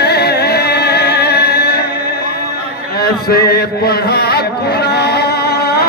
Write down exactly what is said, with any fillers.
ऐसे पढ़ा कुरान